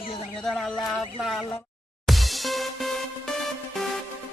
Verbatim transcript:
আল্লাহ আল্লাহ আল্লাহ